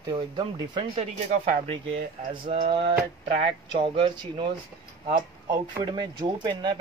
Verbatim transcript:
तो एकदम डिफरेंट तरीके का फैब्रिक है। As a track, jogger, chinos, आप आउटफिट में जो पहनना